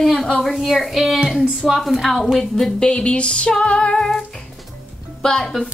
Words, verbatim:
him over here and swap him out with the baby shark. But before